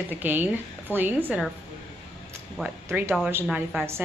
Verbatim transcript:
The Gain flings that are what, three dollars and ninety-five cents.